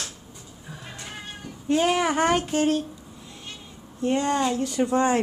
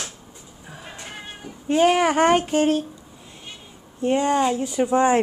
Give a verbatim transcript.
Yeah, hi, Katie. Yeah, you survived.